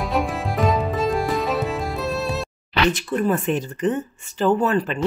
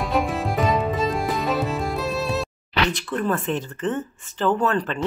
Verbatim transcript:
veg kurma செய்கிறதுக்கு stove on பண்ணி